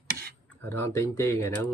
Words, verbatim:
Đó, tính tiền rồi nó